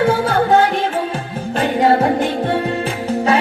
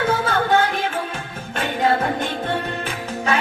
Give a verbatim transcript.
ഔദാര്യവും പരിതാപം നീക്കും